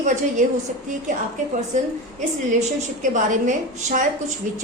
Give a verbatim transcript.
वजह ये हो सकती है कि आपके पर्सन इस रिलेशनशिप के बारे में शायद कुछ विचार